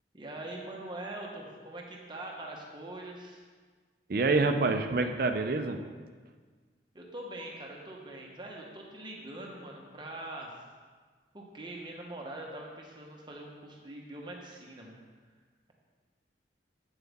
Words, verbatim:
E aí, Manuelton, como é que tá, cara, as coisas? E aí, rapaz, como é que tá, beleza? Eu tô bem, cara, eu tô bem. Velho, eu tô te ligando, mano, pra. Porque minha namorada tava precisando fazer um curso de biomedicina, mano.